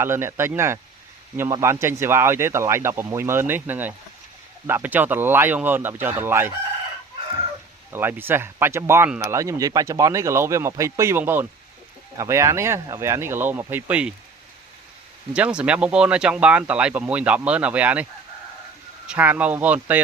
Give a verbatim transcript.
lên nè tính nè nhưng một bán tranh sẽ vào thế tờ lại đập ở mùi mơn đấy nè người đập cho tờ lại không hơn đập cho tờ lại tờ lại bị xe pa cho bon là lấy nhưng gì pa cho bon đấy cả lô với một pay pi bông bồn à về anh ấy à về anh ấy cả lô một pay pi chẳng sẽ mẹ bông bồn ở trong ban tờ lại và mùi đập mơn là về anh ấy chan mà bông bồn tê